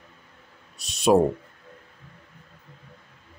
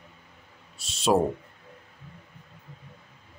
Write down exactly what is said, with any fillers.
sol.